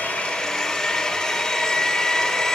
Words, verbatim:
(no speech)